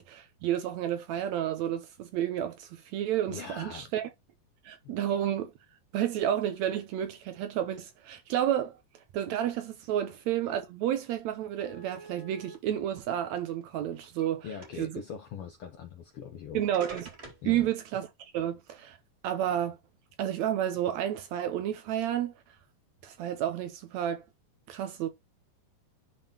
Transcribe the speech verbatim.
jedes Wochenende feiern oder so. Das ist mir irgendwie auch zu viel und zu Ja. anstrengend. Darum weiß ich auch nicht, wenn ich die Möglichkeit hätte, ob ich's. Ich glaube, da- dadurch, dass es so ein Film, also wo ich es vielleicht machen würde, wäre vielleicht wirklich in U S A an so einem College. So Ja, okay, dieses, ist auch noch was ganz anderes, glaube ich auch. genau, dieses Ja. übelst klassische. Aber, also ich war mal so ein, zwei Uni-Feiern. Das war jetzt auch nicht super krass. So